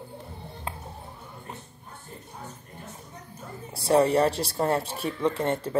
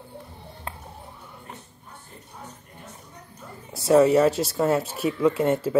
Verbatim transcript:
So y'all just gonna have to keep looking at the